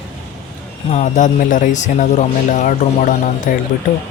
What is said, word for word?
ಅದಾದಮೇಲೆ ರೈಸ್ ಏನಾದರೂ ಆಮೇಲೆ ಆರ್ಡ್ರು ಮಾಡೋಣ ಅಂತ ಹೇಳಿಬಿಟ್ಟು